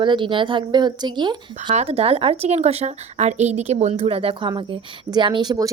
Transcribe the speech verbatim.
বলে ডিনারে থাকবে হচ্ছে গিয়ে ভাত, ডাল আর চিকেন কষা। আর এই দিকে বন্ধুরা দেখো আমাকে, যে আমি এসে বলছি